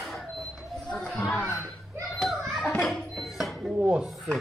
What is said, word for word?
哇塞！